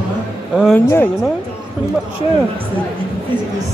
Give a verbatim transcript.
And yeah, you know, pretty much, yeah.